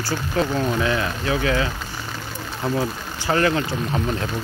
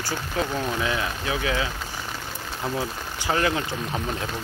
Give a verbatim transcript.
축구공원에 여기에 한번 촬영을 좀 한번 해보겠습니다.